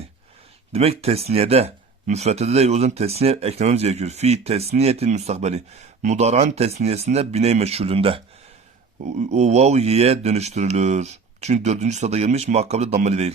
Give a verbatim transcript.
Demek tesniyede, müfretede değil, o zaman tesniye eklememiz gerekiyor. Fi tesniyetin müstakbeli. Mudara'nın tesniyesinde bine-i meşhulünde. O vav hiye dönüştürülür. Çünkü dördüncü sırada gelmiş, muhakkablı dammeli değil.